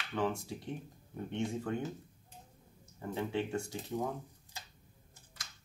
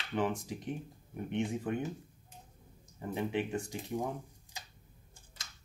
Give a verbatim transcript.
non-sticky, it will be easy for you. And then take the sticky one